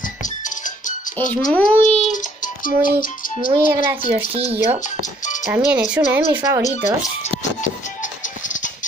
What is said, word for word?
Es muy, muy, muy graciosillo. También es uno de mis favoritos.